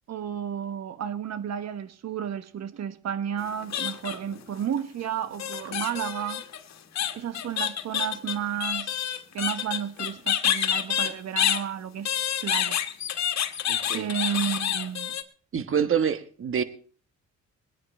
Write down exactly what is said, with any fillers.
o alguna playa del sur o del sureste de España, mejor en, por Murcia o por Málaga. Esas son las zonas más que más van los turistas en la época del verano a lo que es playa. Okay. Eh, Y cuéntame de